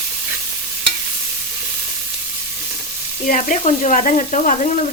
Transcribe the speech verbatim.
இது அப்படியே கொஞ்சம் வதங்கட்டும். வதங்கின